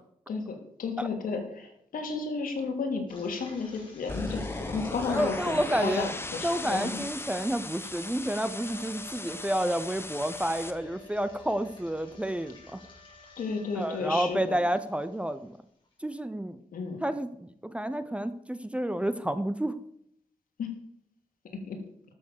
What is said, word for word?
对对对对对，但是就是说，如果你不上那些节，那就你放但我但我感觉，但我感觉金钱他不是，金钱他不是就是自己非要在微博发一个，就是非要 cos play 嘛，对对对，然后被大家嘲笑的嘛，就是你，他是我感觉他可能就是这种是藏不住。